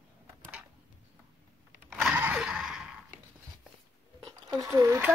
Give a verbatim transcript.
Let's do it.